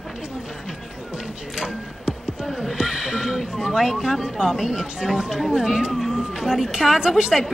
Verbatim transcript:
Wake up, Bobby. It's your turn. Bloody cards. I wish they'd